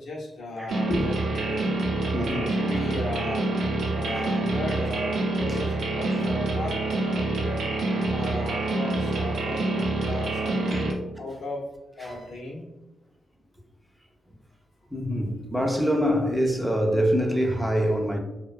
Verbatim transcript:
Just uh, the, uh, uh, word, uh, just was uh, not here uh, was uh, uh, something out of a dream. Mhm. Barcelona is uh, definitely high on my